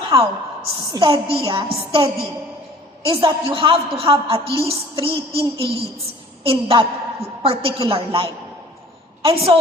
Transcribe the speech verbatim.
How? Steady, ah, steady. Is that you have to have at least three teen elites in that particular line. And so,